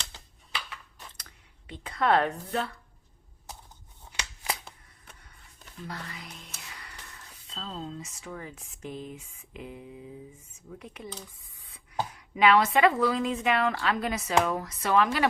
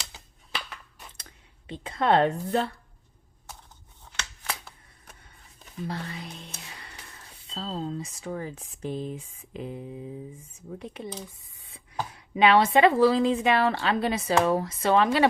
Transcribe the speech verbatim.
because my phone storage space is ridiculous. Now, instead of gluing these down, I'm going to sew. So I'm going to